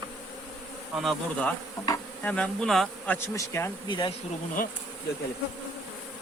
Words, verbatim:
Ana burada. Hemen buna açmışken bir de şurubunu dökelim.